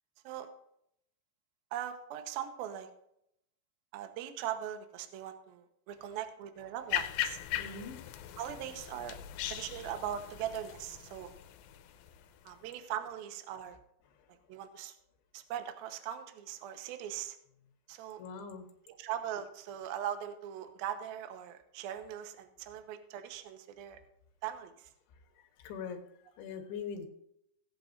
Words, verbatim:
So, uh, for example, like uh, they travel because they want to reconnect with their loved ones. Holidays are traditionally about togetherness. So, uh, many families are like they want to s- spread across countries or cities. So, Wow. they travel to allow them to gather or share meals and celebrate traditions with their families. Correct. I agree with you.